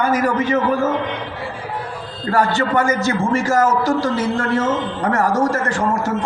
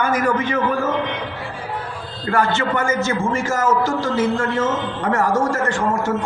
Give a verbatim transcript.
আমাদের অভিযোগ হলো রাজ্যপালের যে ভূমিকা অত্যন্ত নিন্দনীয়। আমি আদৌ তাকে সমর্থন